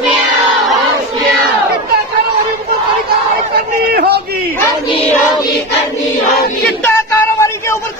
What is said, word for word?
कार्रवाई करनी होगी, करनी होगी, करनी होगी। कितना कार्रवाई के ऊपर